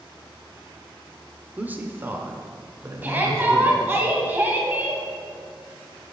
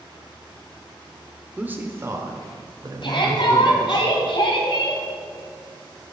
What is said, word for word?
Lucy thought that it meant to go back.